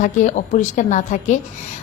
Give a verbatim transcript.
থাকে, অপরিষ্কার না থাকে।